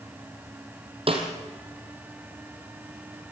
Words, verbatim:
(no speech)